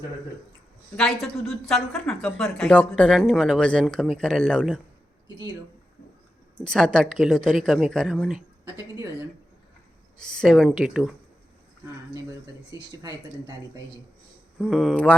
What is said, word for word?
गाईचं तू दूध चालू कर ना कब्बर. डॉक्टरांनी मला वजन कमी करायला लावलं. किती किलो? सात आठ किलो तरी कमी करा म्हणे. आता किती वजन? Seventy two. हां नाही बरोबर आहे. सिक्स्टी फाय पर्यंत आली पाहिजे.